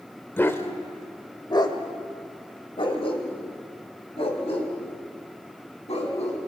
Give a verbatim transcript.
(no speech)